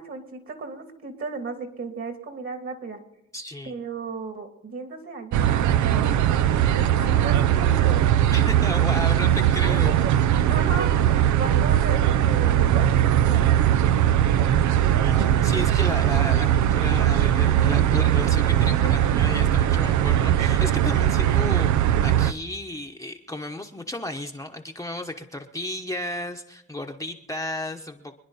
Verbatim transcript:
chonchito con unos kilitos de más de que ya es comida rápida. Sí. Pero yéndose allá, Wow, no te creo. ajá, no, no sé, eh, Sí, es que la, la, la cultura, la, la relación que tienen con la comida ya está mucho mejor. Es que también siento aquí eh, comemos mucho maíz, ¿no? Aquí comemos de que tortillas, gorditas, un poco